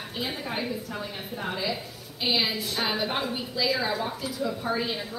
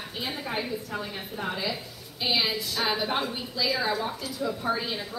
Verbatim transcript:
and the guy who's telling us about it. And um, about a week later, I walked into a party and a girl